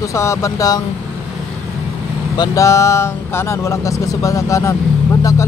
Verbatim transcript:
Ito sa bandang bandang kanan, walang gas gas sa bandang kanan. Bandang